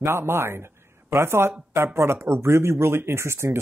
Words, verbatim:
not mine. But I thought that brought up a really, really interesting discussion.